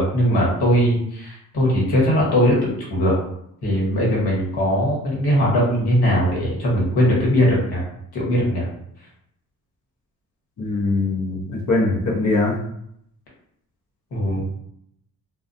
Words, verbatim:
nhưng mà tôi tôi thì chưa chắc là tôi đã tự chủ được. Thì bây giờ mình có những cái hoạt động như thế nào để cho mình quên được cái bia được nhỉ, rượu bia được nhỉ? Ừm, quên được cơm bia. Ừ.